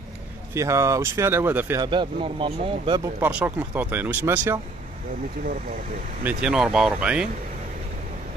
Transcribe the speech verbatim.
فيها واش فيها العواده؟ فيها باب نورمالمون، باب وبارشوك محطوطين. واش ماشيه؟ مئتين وأربعة وأربعين. مئتين وأربعة وأربعين.